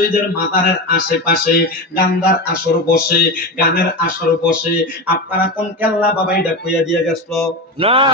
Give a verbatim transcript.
শহীদের মাজারের আশেপাশে গান্ধার আসর বসে, গানের আসর বসে। আপনারা কোন কেল্লা বাবা এটা কইয়া দিয়ে গেছিল না?